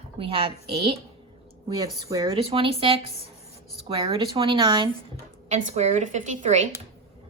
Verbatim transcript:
We have eight, we have square root of twenty-six, square root of twenty-nine, and square root of fifty-three.